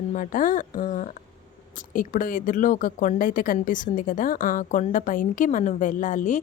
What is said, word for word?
అన్నమాట. ఇప్పుడు ఎదురులో ఒక కొండ అయితే కనిపిస్తుంది కదా, ఆ కొండ పైనకి మనం వెళ్ళాలి.